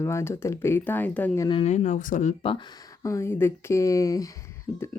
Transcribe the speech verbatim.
ಅಲ್ವಾ ಜೊತೆಲಿ ಬೇಯ್ತಾ ಇದ್ದಂಗೆನೇ ನಾವು ಸ್ವಲ್ಪ ಇದಕ್ಕೆ